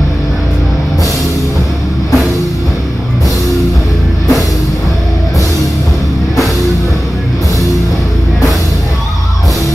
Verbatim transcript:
(no speech)